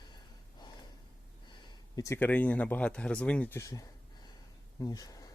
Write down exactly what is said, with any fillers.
І ці країни набагато розвинутіші, ніж